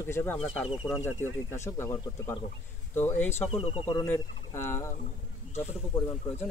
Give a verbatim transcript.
হিসেবে আমরা কার্বোফোরান জাতীয় কীটনাশক ব্যবহার করতে পারবো। তো এই সকল উপকরণের যতটুকু পরিমাণ প্রয়োজন